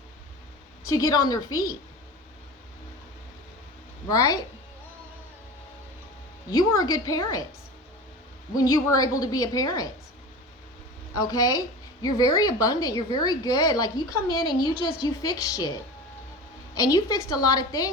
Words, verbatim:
to get on their feet. Right? You were a good parent when you were able to be a parent. Okay? You're very abundant. You're very good. Like, you come in and you just, you fix shit. And you fixed a lot of things.